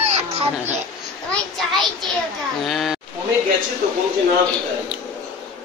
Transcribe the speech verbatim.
তুমি গেছে তো কোন নাম